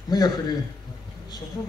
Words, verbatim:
Мы ехали с супругой.